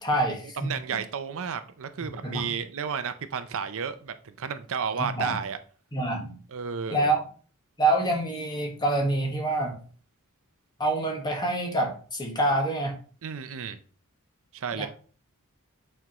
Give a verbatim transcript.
ใช่ตำแหน่งใหญ่โตมากแล้วคือแบบมีเรียกว่านะพิพากษาเยอะแบบถึงขั้นเป็นเจ้าอาวาสได้อ่ะอ่าเออแล้วแล้วยังมีกรณีที่ว่าเอาเงินไปให้กับสีกาด้วยไงอืมอืมใช่เลยเนี่ย